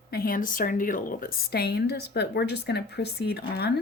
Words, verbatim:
My hand is starting to get a little bit stained, but we're just going to proceed on.